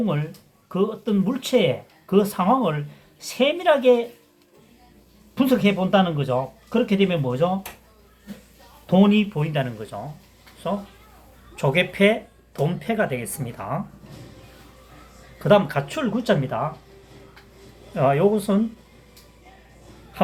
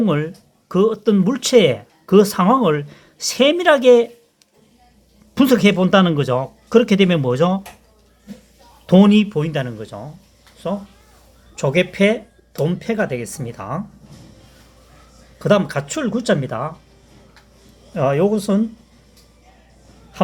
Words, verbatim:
그 어떤 물체의 그 상황을 세밀하게 분석해 본다는 거죠. 그렇게 되면 뭐죠? 돈이 보인다는 거죠. 그래서 조개패, 돈패가 되겠습니다. 그 다음 가출 구자입니다. 어, 요것은